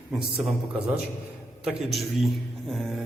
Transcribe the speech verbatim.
Więc chcę Wam pokazać takie drzwi